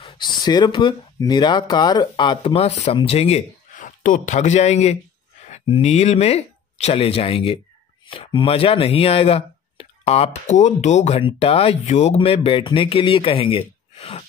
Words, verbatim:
सिर्फ निराकार आत्मा समझेंगे तो थक जाएंगे, नील में चले जाएंगे, मजा नहीं आएगा। आपको दो घंटा योग में बैठने के लिए कहेंगे